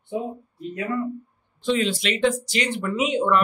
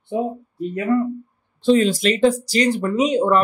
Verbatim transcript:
so ஏன்னா so இதில் ஸ்லைட்டாக change பண்ணி ஒரு